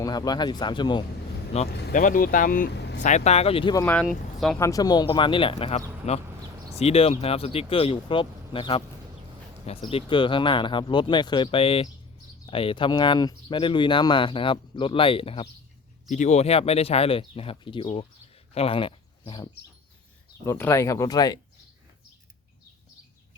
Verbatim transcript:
นะครับหนึ่งร้อยห้าสิบสามชั่วโมงเนาะแต่ว่าดูตามสายตาก็อยู่ที่ประมาณ สองพัน ชั่วโมงประมาณนี้แหละนะครับเนาะสีเดิมนะครับสติ๊กเกอร์อยู่ครบนะครับเนี่ยสติ๊กเกอร์ข้างหน้านะครับรถไม่เคยไปไอ้ทำงานไม่ได้ลุยน้ำมานะครับรถไล่นะครับ พี ที โอ แทบไม่ได้ใช้เลยนะครับ พี ที โอ ข้างหลังเนี่ยนะครับรถไร่ครับรถไร่